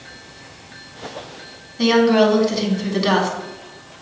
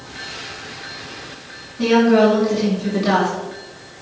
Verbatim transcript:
The young girl looked at him through the dusk.